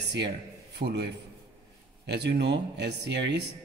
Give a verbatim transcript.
S C R full wave. As you know, S C R is